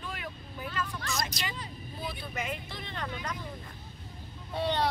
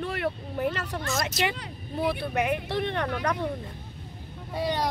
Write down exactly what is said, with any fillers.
Nuôi được mấy năm xong nó lại chết. Mua từ bé, tức là nó đắt hơn mà. Đây là